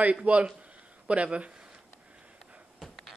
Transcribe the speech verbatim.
Right, well, whatever.